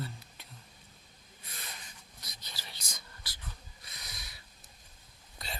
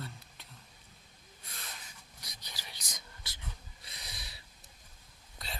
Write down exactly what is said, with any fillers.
Gear wheels. Gear